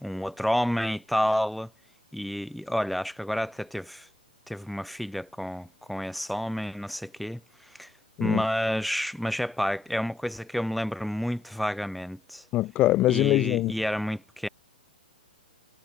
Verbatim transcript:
um outro homem e tal. E, e, olha, acho que agora até teve, teve uma filha com, com esse homem, não sei quê. Hum, Mas, mas é pá, é uma coisa que eu me lembro muito vagamente ok, mas e, imagina. e era muito pequeno.